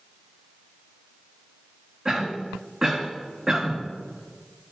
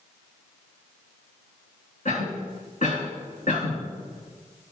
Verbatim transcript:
(no speech)